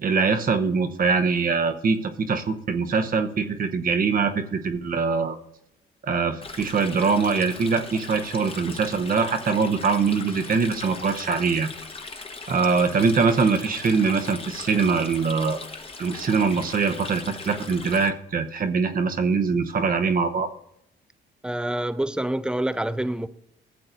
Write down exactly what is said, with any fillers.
اللي هيخسر بيموت. فيعني آه، في في تشويق في المسلسل، في فكره الجريمه، فكره ال آه، في شويه دراما، يعني في لا في شويه شغل في المسلسل ده، حتى برضه اتعمل منه جزء تاني بس ما اتفرجتش عليه يعني. آه طب انت مثلا ما فيش فيلم مثلا في السينما ال- السينما المصريه الفتره اللي فاتت لفت انتباهك، تحب ان احنا مثلا ننزل نتفرج عليه مع بعض؟ آه بص، انا ممكن اقول لك على فيلم